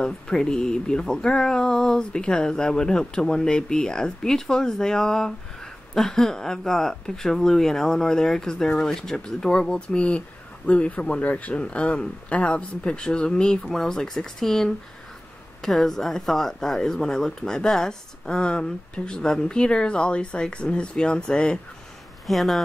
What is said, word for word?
of pretty, beautiful girls because I would hope to one day be as beautiful as they are. I've got a picture of Louis and Eleanor there because their relationship is adorable to me. Louis from One Direction. Um, I have some pictures of me from when I was like sixteen because I thought that is when I looked my best. Um, pictures of Evan Peters, Ollie Sykes and his fiance, Hannah.